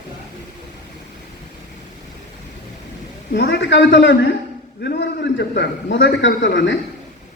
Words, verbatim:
మొదటి కవితలోనే విలువల గురించి చెప్తాడు. మొదటి కవితలోనే